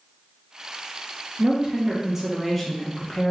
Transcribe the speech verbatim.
No tender consideration could prepare